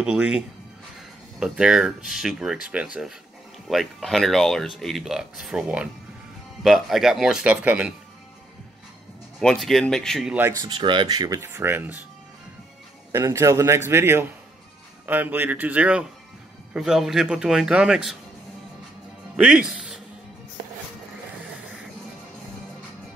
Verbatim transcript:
Jubilee, but they're super expensive, like one hundred dollars, eighty bucks for one. But I got more stuff coming. Once again, make sure you like, subscribe, share with your friends. And until the next video, I'm Bleeder two zero from Velvet Hippo Toy and Comics. Peace!